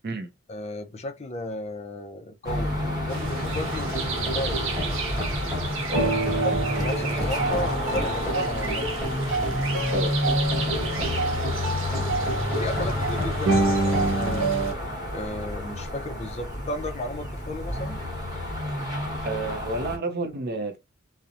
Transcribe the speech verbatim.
إمم. آآ بشكل آه، قوي، ده بي ده بيخلّيك آآ تفهم هذه العلاقة مختلفة تمامًا عن باقي العلاقات. في أكلات كتير جدًا آآ آآ مش فاكر بالضبط، أنت عندك معلومة تضيفها لي مثلًا؟ آآ هو اللي أعرفه إن